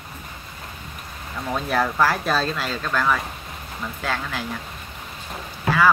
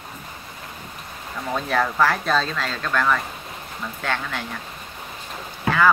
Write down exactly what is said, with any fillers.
Muộn giờ khoái chơi cái này rồi các bạn ơi, mình sang cái này nha. Ăn không?